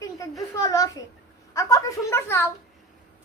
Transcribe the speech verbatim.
তিনটে দুশো লসে আর কত সুন্দর চাও